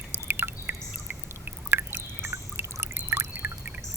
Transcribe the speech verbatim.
(no speech)